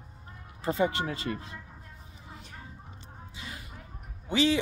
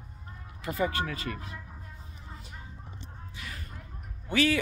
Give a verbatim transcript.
Perfection achieved. We